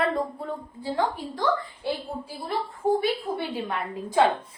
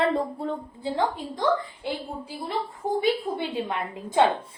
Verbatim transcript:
লুকগুলো জন্য কিন্তু এই কুর্তিগুলো খুবই খুবই ডিমান্ডিং। চলো